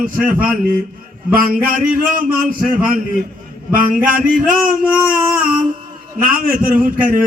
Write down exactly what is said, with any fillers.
শেফালি বাঙ্গারি রমাল শেফালি বাঙ্গারি রমাল নামে তোর হুটকারি